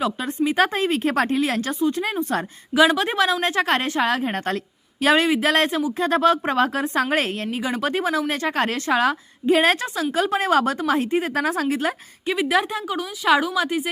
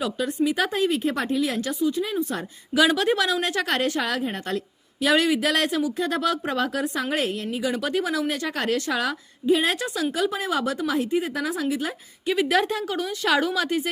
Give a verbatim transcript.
Doctor स्मिताताई Vikhe Patil यांच्या सूचनेनुसार गणपती बनवण्याच्या कार्यशाळा घेण्यात आली। यावेळी विद्यालयाचे मुख्याध्यापक प्रभाकर सांगळे यांनी गणपती बनवण्याच्या कार्यशाळा घेण्याच्या संकल्पनेबाबत माहिती देताना सांगितलं की विद्यार्थ्यांकडून शाडू मातीचे